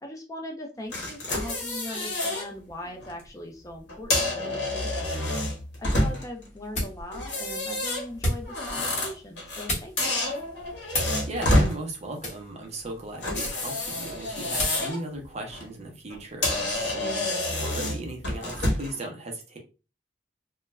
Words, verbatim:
I just wanted to thank you for helping me understand why it's actually so important to understand. I feel like I've learned a lot and I've really enjoyed this conversation, so thank you. Yeah, you're most welcome. I'm so glad to help you. If you have any other questions in the future, or maybe anything else, please don't hesitate